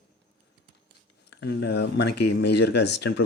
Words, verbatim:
and మనకి మేజర్గా assistant